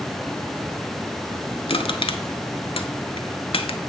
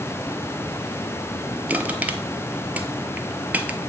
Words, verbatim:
(no speech)